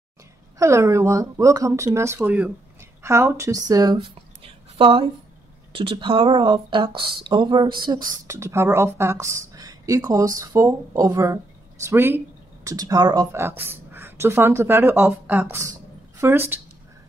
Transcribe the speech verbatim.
Hello everyone, welcome to Math for You. How to solve five to the power of x over six to the power of x equals four over three to the power of x. To find the value of x, first,